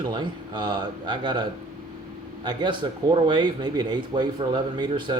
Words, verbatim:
Uh, I got a, I guess a quarter wave, maybe an eighth wave for eleven meters set